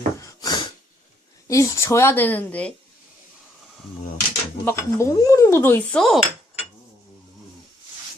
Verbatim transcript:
이제 져야 되는데. 뭐야? 막 먹물 묻어 있어.